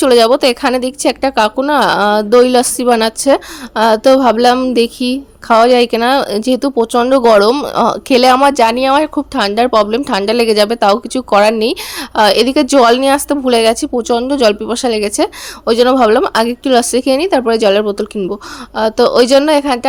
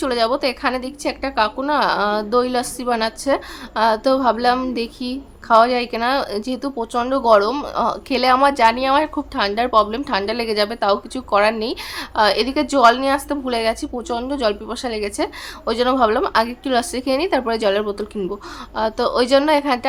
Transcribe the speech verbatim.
চলে যাব। তো এখানে দেখছি একটা কাকু না দই লস্যি বানাচ্ছে, তো ভাবলাম দেখি খাওয়া যায় কিনা, যেহেতু প্রচণ্ড গরম, খেলে আমার জানি আমার খুব ঠান্ডার প্রবলেম, ঠান্ডা লেগে যাবে, তাও কিছু করার নেই। এদিকে জল নিয়ে আসতে ভুলে গেছি, প্রচণ্ড জল পিপাসা লেগেছে, ওই জন্য ভাবলাম আগে একটু লস্যি খেয়ে নিই, তারপরে জলের বোতল কিনবো। তো ওই জন্য এখানটা